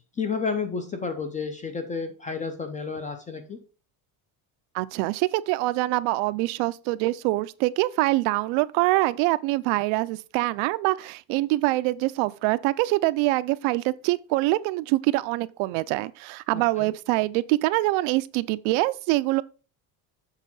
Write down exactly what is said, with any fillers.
কিভাবে আমি বুঝতে পারবো যে সেটাতে ভাইরাস বা ম্যালওয়্যার আছে নাকি? আচ্ছা, সেক্ষেত্রে অজানা বা অবিশ্বস্ত যে সোর্স থেকে ফাইল ডাউনলোড করার আগে আপনি ভাইরাস স্ক্যানার বা অ্যান্টিভাইরাস যে সফটওয়্যার থাকে সেটা দিয়ে আগে ফাইলটা চেক করলে কিন্তু ঝুঁকিটা অনেক কমে যায়। আবার ওকে। ওয়েবসাইটের ঠিকানা যেমন H T T P S যেগুলো